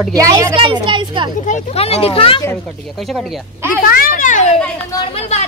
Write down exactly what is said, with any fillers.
या इसका इसका इसका कौन है दिखा? कट गया, कैसे कट गया? दिखा नॉर्मल बात